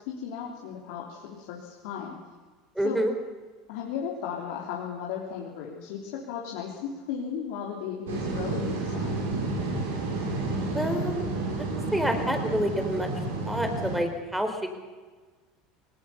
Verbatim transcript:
teaching algae in the pouch for the first time. So, Mm-hmm. have you ever thought about how a mother kangaroo keeps her pouch nice and clean while the baby is growing inside? Um, Honestly, I hadn't really given much thought to like how she